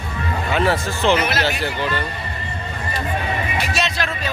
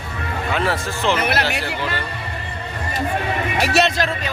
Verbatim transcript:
આના છસો રૂપિયા છે ઘોડા અગિયારસો રૂપિયા